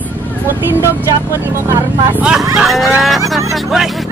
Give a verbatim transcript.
Mutindog Japon imong armas.